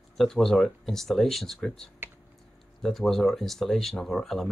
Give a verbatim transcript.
That was our installation script. That was our installation of our Elementor